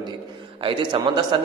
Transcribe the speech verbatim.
అయితే సంబంధ